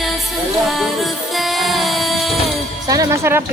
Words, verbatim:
Sana masarap.